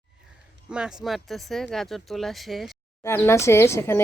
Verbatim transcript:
মাছ মারতেছে, গাজর তোলা শেষ, রান্না শেষ। এখানে